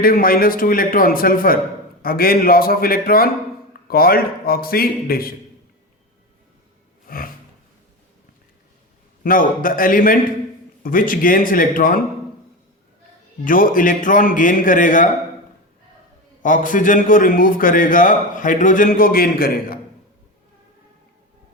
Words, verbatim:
minus two electron sulfur, again loss of electron called oxidation. Now the element which gains electron, जो electron gain करेगा oxygen को remove करेगा, hydrogen को gain करेगा.